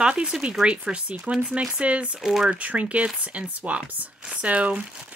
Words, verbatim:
thought these would be great for sequins mixes or trinkets and swaps. So